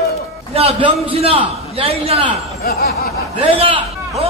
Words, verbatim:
야, 명신아, 야, 이년아. 내가, 어?